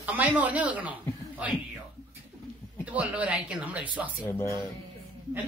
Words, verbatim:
അമ്മായിമ്മ പറഞ്ഞു കേൾക്കണോ? അയ്യോ, ഇതുപോലുള്ളവരായിരിക്കും നമ്മുടെ വിശ്വാസം.